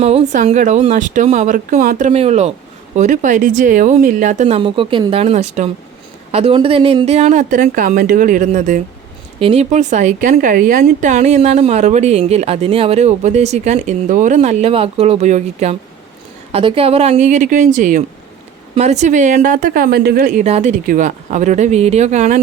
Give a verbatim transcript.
വിഷമവും സങ്കടവും നഷ്ടവും അവർക്ക് മാത്രമേ ഉള്ളൂ. ഒരു പരിചയവും ഇല്ലാത്ത നമുക്കൊക്കെ എന്താണ് നഷ്ടം? അതുകൊണ്ട് തന്നെ എന്തിനാണ് അത്തരം കമൻറ്റുകൾ ഇടുന്നത്? ഇനിയിപ്പോൾ സഹിക്കാൻ കഴിയാഞ്ഞിട്ടാണ് എന്നാണ് മറുപടി എങ്കിൽ അതിനെ അവരെ ഉപദേശിക്കാൻ എന്തോരം നല്ല വാക്കുകൾ ഉപയോഗിക്കാം. അതൊക്കെ അവർ അംഗീകരിക്കുകയും ചെയ്യും. മറിച്ച് വേണ്ടാത്ത കമൻറ്റുകൾ ഇടാതിരിക്കുക. അവരുടെ വീഡിയോ കാണാൻ